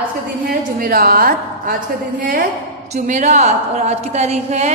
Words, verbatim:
आज का दिन है जुमेरात, आज का दिन है जुमेरात और आज की तारीख है